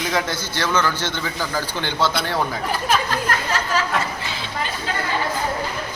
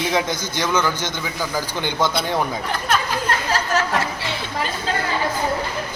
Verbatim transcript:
ఇల్లు కట్టేసి జేబులో రెండు చేతులు పెట్టి నడుచుకొని వెళ్ళిపోతానే ఉన్నాడు.